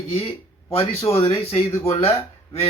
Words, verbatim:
பரிசோதனை செய்து கொள்ள வேண்டும்.